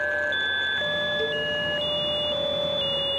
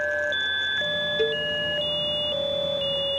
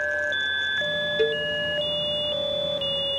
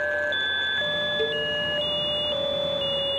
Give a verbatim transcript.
(no speech)